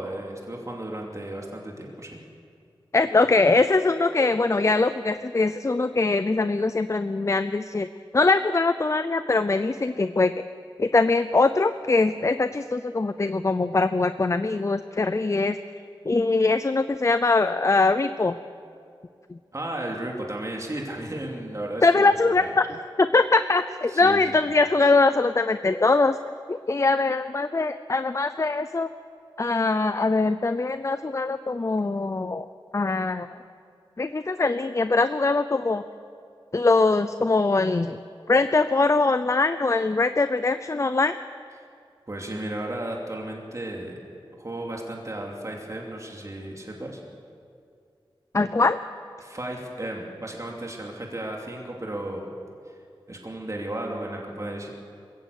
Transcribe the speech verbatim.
Eh, estuve jugando durante bastante tiempo, sí. Eh, ok, ese es uno que, bueno, ya lo jugaste, ese es uno que mis amigos siempre me han dicho, no lo he jugado todavía, pero me dicen que juegue. Y también otro que está chistoso, como te digo, como para jugar con amigos, te ríes, y es uno que se llama uh, Repo. Ah, el Repo también, sí, también, la verdad. ¿También lo has jugado? No, sí. Entonces ya has jugado absolutamente todos. Y a ver, además de, además de eso, uh, a ver, también has jugado como... Ah, dijiste en línea, pero has jugado como los, como el Grand Theft Auto Online o el Red Dead Redemption Online. Pues sí, mira, ahora actualmente juego bastante al cinco eme, no sé si sepas. ¿Al cuál? cinco eme, básicamente es el G T A cinco, pero es como un derivado en el que puedes